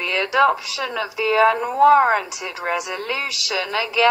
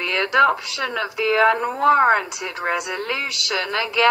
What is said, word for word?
the adoption of the unwarranted resolution against